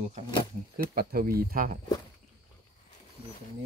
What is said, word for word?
ดูข้างล่างคือปัทวีธาตุดูตรงนี้